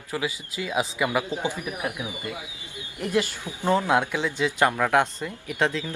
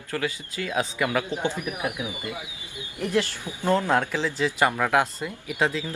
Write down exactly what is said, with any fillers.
চলে এসেছি আজকে আমরা কোকোফিটের কারখানাতে। এই যে শুকনো নারকেলের যে চামড়াটা আছে এটা দিয়ে কিন্তু